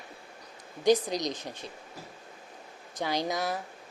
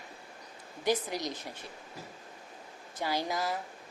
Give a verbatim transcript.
this relationship. China